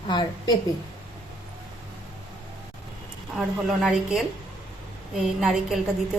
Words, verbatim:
আর পেঁপে আর হলো নারিকেল। এই নারিকেলটা দিতে